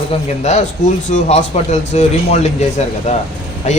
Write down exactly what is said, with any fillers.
పథకం కింద schools hospitals remodelling చేశారు కదా, అవి